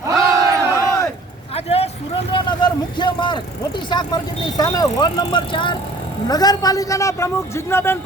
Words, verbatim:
આજે સુરેન્દ્રનગર મુખ્ય માર્ગ મોટી શાક માર્કેટની સામે વોર્ડ નંબર ચાર નગરપાલિકાના પ્રમુખ જિજ્ઞાબેન